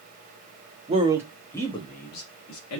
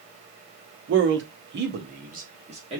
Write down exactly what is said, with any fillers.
world he believes is